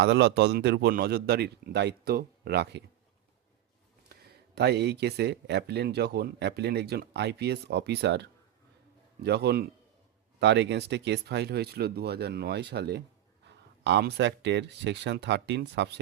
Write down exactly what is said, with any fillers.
আদালত তদন্তের উপর নজরদারির দায়িত্ব রাখে। তাই এই কেসে অ্যাপিলেন্ট যখন অ্যাপিলেন্ট একজন আইপিএস অফিসার, যখন তার এগেনস্টে কেস ফাইল হয়েছিল দু হাজার নয় সালে, আর্মস অ্যাক্টের সেকশন থার্টিন সাবসেকশন